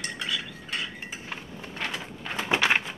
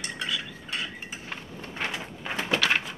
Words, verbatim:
(no speech)